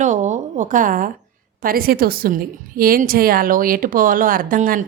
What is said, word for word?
ఒక పరిస్థితి వస్తుంది. ఏం చేయాలో ఎటు పోవాలో అర్థం కాని